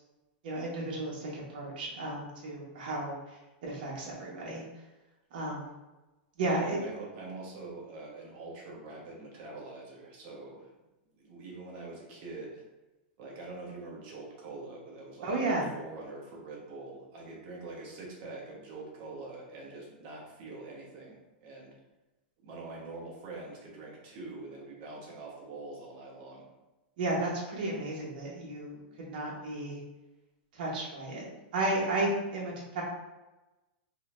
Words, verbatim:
you know, individualistic approach um, to how it affects everybody. Um, yeah, it, I'm a I'm also, uh, an ultra rapid metabolizer, so even when I was a kid, like, I don't know if you remember Jolt Cola, but that was, oh like, the yeah, forerunner for Red Bull. I could drink, like, a six-pack of Jolt Cola and just not feel anything, and one of my normal friends could drink two and then be bouncing off the walls all night long. yeah, that's pretty amazing that you could not be touched by it. I I am a